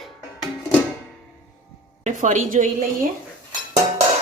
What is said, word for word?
ફરી જોઈ લઈએ.